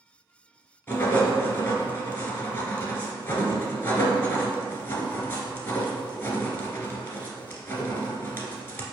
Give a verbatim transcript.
(no speech)